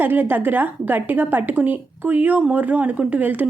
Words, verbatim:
తగిన దగ్గర గట్టిగా పట్టుకుని కుయ్యో మొర్రో అనుకుంటూ వెళ్తున్న